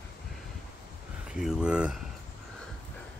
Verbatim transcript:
You uh,